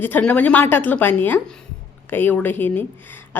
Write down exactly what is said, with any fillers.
म्हणजे थंड म्हणजे माठातलं पाणी. हां, काही एवढं हे नाही.